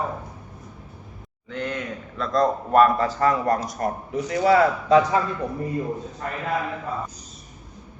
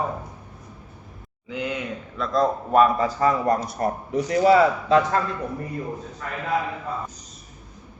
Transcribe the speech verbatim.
นี่แล้วก็วางตาช่างวางช็อตดูซิว่าตาช่างที่ผมมีอยู่จะใช้ได้หรือเปล่า